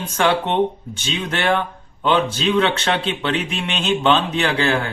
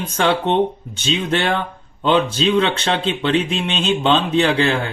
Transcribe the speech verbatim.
हिंसा को जीव दया और जीव रक्षा की परिधि में ही बांध दिया गया है।